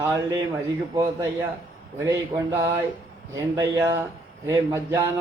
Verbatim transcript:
కాళ్ళే మరిగిపోతయ్యా. ఒరే కొండాయ్ ఏంటయ్యా రేపు మధ్యాహ్నం